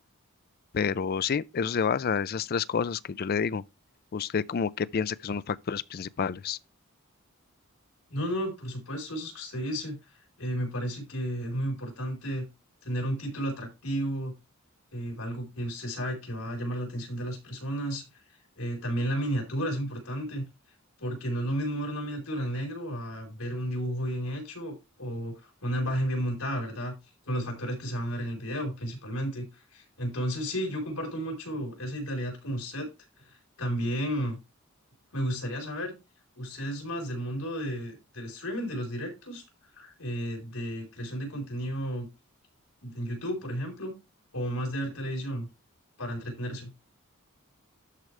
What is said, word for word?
Pero sí, eso se basa, esas tres cosas que yo le digo. ¿Usted como qué piensa que son los factores principales? No, no, por supuesto, eso es que usted dice. Eh, me parece que es muy importante tener un título atractivo, eh, algo que usted sabe que va a llamar la atención de las personas. Eh, también la miniatura es importante, porque no es lo mismo ver una miniatura en negro a ver un dibujo bien hecho o una imagen bien montada, ¿verdad? Con los factores que se van a ver en el video, principalmente. Entonces, sí, yo comparto mucho esa idealidad con usted. También me gustaría saber, ¿usted es más del mundo de, del streaming, de los directos, eh, de creación de contenido en YouTube, por ejemplo, o más de ver televisión para entretenerse?